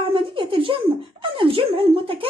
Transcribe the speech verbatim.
عملية الجمع، أنا الجمع المتكامل